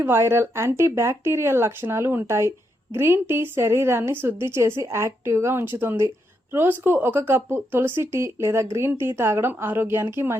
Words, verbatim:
Viral anti bacterial లక్షణాలు ఉంటాయి. Green tea శరీరాన్ని శుద్ధి చేసి యాక్టివ్గా ఉంచుతుంది. రోజుకు ఒక కప్పు తులసి టీ లేదా గ్రీన్ టీ తాగడం ఆరోగ్యానికి మంచిది.